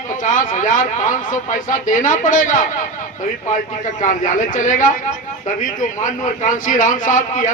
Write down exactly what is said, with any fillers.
पचास हजार पाँच सौ पैसा देना पड़ेगा, तभी पार्टी का कार्यालय चलेगा, तभी जो माननीय कांशीराम साहब की